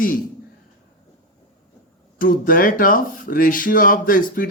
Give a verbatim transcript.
to that of ratio of the speed